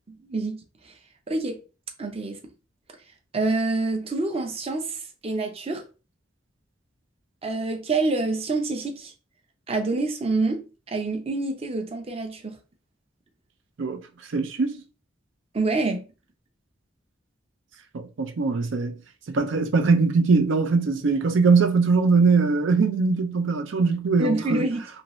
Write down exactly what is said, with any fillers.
Logique. Ok, intéressant. Euh, toujours en sciences et nature, euh, quel scientifique a donné son nom à une unité de température? Oh, Celsius? Ouais, Bon, franchement, je sais- c'est pas très, c'est pas très compliqué. Non, en fait, c'est, quand c'est comme ça, il faut toujours donner euh, une unité de température. Du coup, et le plus entre, logique.